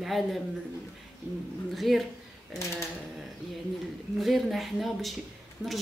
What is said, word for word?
العالم من غير يعني من غيرنا حنا باش